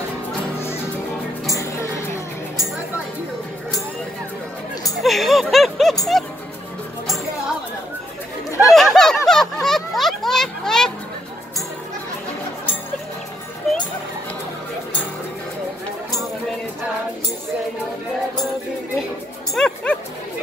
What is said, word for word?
How many times you say you'll never be